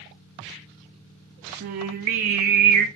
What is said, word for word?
Me.